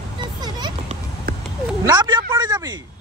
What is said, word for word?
না বিয়ে পড়ে যাবি।